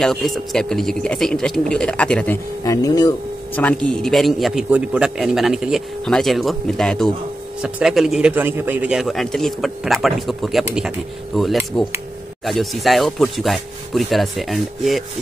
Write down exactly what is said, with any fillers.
Channel please subscribe कर लीजिए, क्योंकि ऐसे इंटरेस्टिंग वीडियो अगर आते रहते हैं न्यू न्यू सामान की रिपेयरिंग या फिर कोई भी प्रोडक्ट यानी बनाने के लिए हमारे चैनल को मिलता है। तो सब्सक्राइब कर लीजिए इलेक्ट्रॉनिक चैनल को। एंड चलिए इसको फटाफट इसको फोड़ के आपको दिखाते हैं। तो लेट्स गो। का जो शीशा है वो फूट चुका है पूरी तरह से। एंड ये